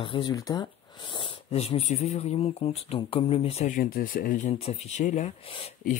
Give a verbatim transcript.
Résultat, je me suis fait verrouiller mon compte. Donc comme le message vient de, vient de s'afficher là, il